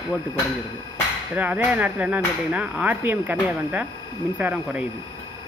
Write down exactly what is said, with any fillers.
ஓட்டு குறைஞ்சிருது. அதே நேரத்தில் என்னன்னு கேட்டிங்கன்னா ஆர்பிஎம் கம்மியாக வந்தால் மின்சாரம் குறையுது.